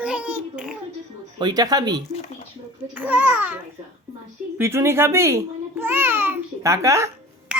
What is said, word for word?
ওইটা খাবি? পিটুনি খাবি? কাকা